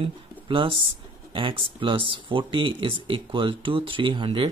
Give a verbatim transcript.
plus x plus forty is equal to three hundred